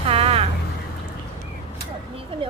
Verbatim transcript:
ค่ะแบบนี้ก็เดี๋ยว